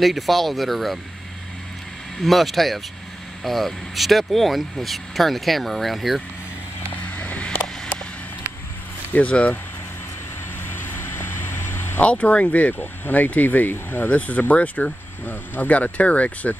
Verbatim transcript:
need to follow that are um, must-haves. Uh, step one, let's turn the camera around here, is a all-terrain vehicle, an A T V. Uh, this is a Brister. Uh, I've got a Terex that